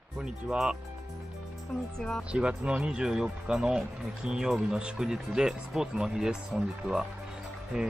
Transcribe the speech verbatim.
こんにちは。こんにちは。しがつのにじゅうよっかの金曜日の祝日でスポーツの日です。本日は、え